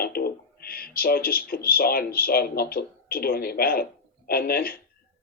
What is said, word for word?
do it. So I just put it aside and decided not to, to do anything about it. And then